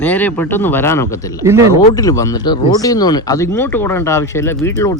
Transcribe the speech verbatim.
നേരെ പെട്ടെന്ന് വരാനൊക്കത്തില്ല. റോഡിൽ വന്നിട്ട് റോഡിൽ നിന്ന് അത് ഇങ്ങോട്ട് ഓടേണ്ട ആവശ്യമില്ല, വീട്ടിലോട്ട്